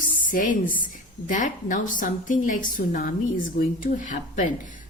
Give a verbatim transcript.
sense that now something like tsunami is going to happen.